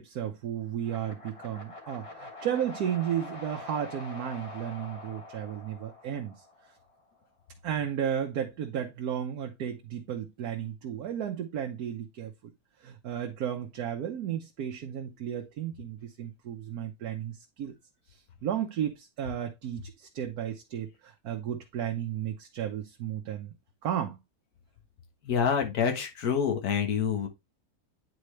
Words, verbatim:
Of who we are become. Uh, travel changes the heart and mind. Learning through travel never ends, and uh, that that long uh, take deeper planning too. I learn to plan daily careful. Uh, long travel needs patience and clear thinking. This improves my planning skills. Long trips uh, teach step by step. Uh, good planning makes travel smooth and calm. Yeah, that's true. And you